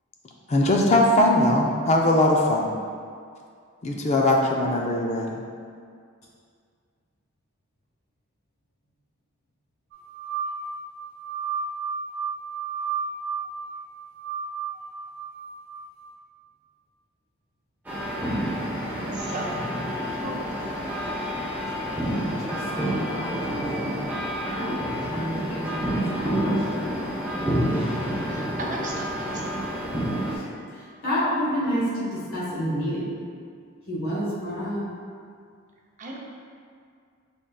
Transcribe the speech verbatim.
And just have fun now. Have a lot of fun. You two have action whenever you're ready. That would have been nice to discuss in the meeting. He was brought up.